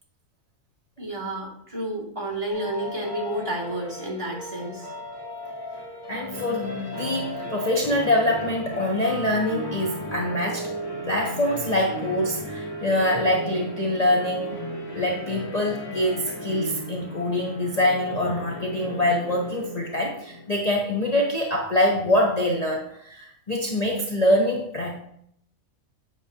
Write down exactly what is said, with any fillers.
Yeah, true. Online learning can be more diverse in that sense. And for the professional development, online learning is unmatched. Platforms like course, uh, like LinkedIn Learning, let people gain skills in coding, designing, or marketing while working full time. They can immediately apply what they learn, which makes learning practical.